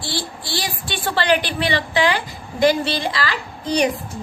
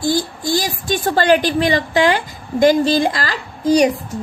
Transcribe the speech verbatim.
E S T superlative में लगता है, then we'll add E S T.